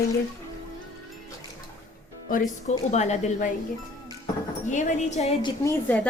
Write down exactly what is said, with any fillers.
और इसको उबाला दिलवाएंगे। ये वाली चाय जितनी ज़्यादा